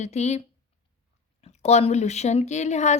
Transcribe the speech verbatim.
थी कॉन्वोल्यूशन के लिहाज